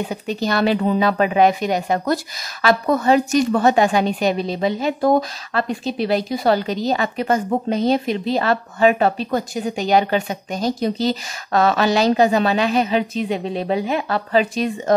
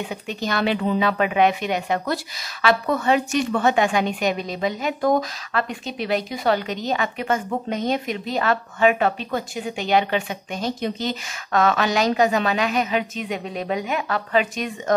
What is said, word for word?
सकते कि हाँ हमें ढूंढना पड़ रहा है फिर ऐसा कुछ, आपको हर चीज़ बहुत आसानी से अवेलेबल है। तो आप इसके पीवाईक्यू सॉल्व करिए। आपके पास बुक नहीं है फिर भी आप हर टॉपिक को अच्छे से तैयार कर सकते हैं, क्योंकि ऑनलाइन का ज़माना है, हर चीज़ अवेलेबल है। आप हर चीज़